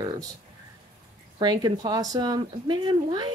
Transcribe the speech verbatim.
Frankenpossum. Man, why